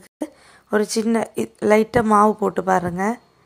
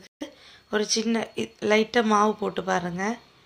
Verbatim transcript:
ஒரு சின்ன லைட்டாக மாவு போட்டு பாருங்கள்.